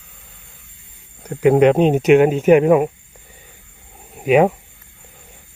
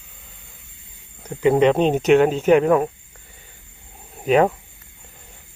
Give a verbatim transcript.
จะเป็นแบบนี้นี่เจอกันอีกแค่พี่น้องเดี๋ยว